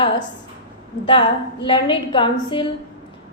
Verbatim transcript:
Thus, the learned counsel